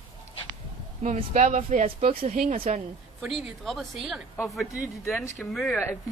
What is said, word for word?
Må man spørge, hvorfor jeres bukser hænger sådan? Fordi vi har droppet selerne. Og fordi de danske møer er